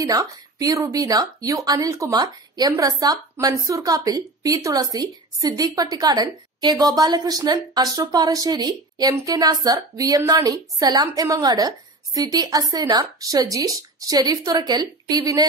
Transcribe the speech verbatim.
P Rubina, U Anilkumar, M റസാബ്, Mansoor Kappil, P Thulasi, Siddique Pattikkadan, K Gopalakrishnan, Ashraf Parassery, M K Nasar, V M Nani, Salam Emangad, C T Asenar, Shajeesh, Sharif തുറക്കൽ, T Vinaya